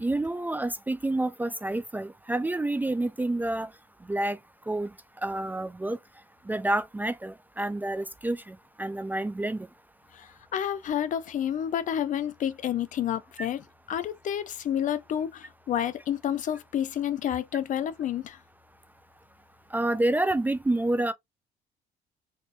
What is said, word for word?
You know, uh, speaking of a sci-fi, have you read anything uh, Black Coat uh, work, The Dark Matter and the Rescution and the Mind Blending? I have heard of him, but I haven't picked anything up yet. Are they similar to Wire in terms of pacing and character development? Uh, there are a bit more uh,